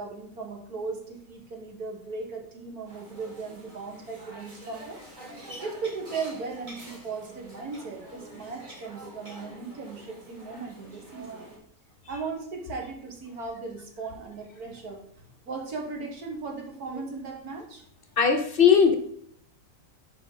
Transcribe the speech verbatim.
Coming from a close defeat can either break a team or motivate them to bounce back even stronger. If they prepare well and keep positive mindset, this match can become a momentum shifting moment in the season. I'm honestly excited to see how they respond under pressure. What's your prediction for the performance in that match? I feel